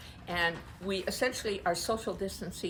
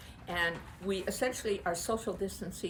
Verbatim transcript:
And we essentially are social distancing